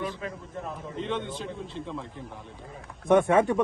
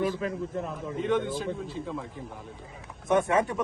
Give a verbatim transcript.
ఈ రోజు ఇన్సిడెంట్ గురించి ఇంకా మాకేం రాలేదు.